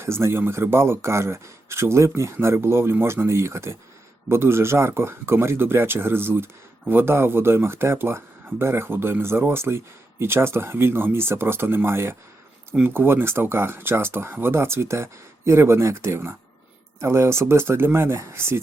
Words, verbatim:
знайомих рибалок каже, що в липні на риболовлю можна не їхати, бо дуже жарко, комарі добряче гризуть, вода у водоймах тепла, берег водойми зарослий і часто вільного місця просто немає. У мілководних ставках часто вода цвіте і риба неактивна. Але особисто для мене всі